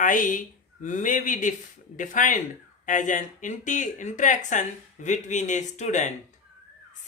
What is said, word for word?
I may be def- defined as an inter- interaction between a student